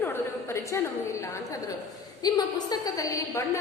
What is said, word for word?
ನೋಡಿದ್ರೆ ಪರಿಚಯ ನಮಗಿಲ್ಲ ಅಂತ ಹೇಳಿದ್ರು. ನಿಮ್ಮ ಪುಸ್ತಕದಲ್ಲಿ ಬಣ್ಣ